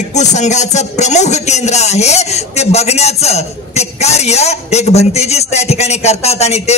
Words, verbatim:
भिक्खू संघाचं प्रमुख केंद्र आहे ते बघण्याचं ते कार्य एक भंतेजीच त्या ठिकाणी करतात आणि ते